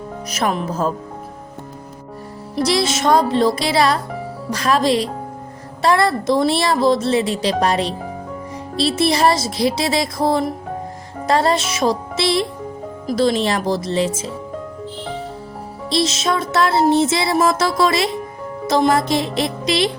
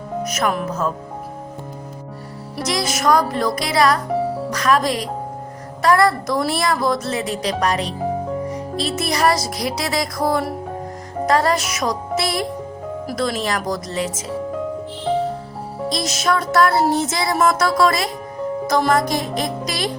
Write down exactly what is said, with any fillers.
সম্ভব। যে সব লোকেরা ভাবে তারা দুনিয়া বদলে দিতে পারে, ইতিহাস ঘেঁটে দেখুন তারা সত্যি দুনিয়া বদলেছে। ঈশ্বর তার নিজের মতো করে তোমাকে একটি